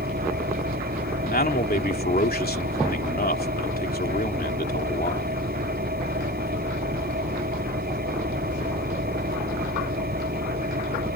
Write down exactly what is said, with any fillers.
An animal may be ferocious and cunning enough, but it takes a real man to tell a lie.